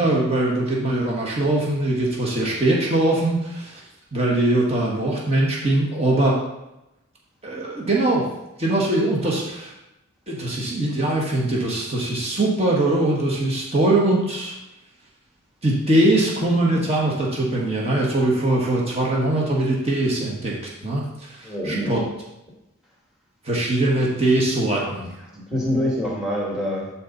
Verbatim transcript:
weil da geht man ja dann auch schlafen, ich gehe zwar sehr spät schlafen, weil ich ja da ein Nachtmensch bin, aber äh, genau, genauso wie, und das, das ist ideal, finde ich, das, das ist super, das ist toll und die Ds kommen jetzt auch noch dazu bei mir. Ne? Jetzt habe ich vor, vor zwei, drei Monaten habe ich die Ds entdeckt, ne? Ja. Statt verschiedene Teesorten. Zwischendurch nochmal, oder?